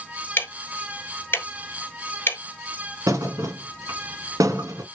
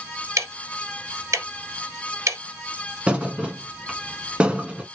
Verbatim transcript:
(no speech)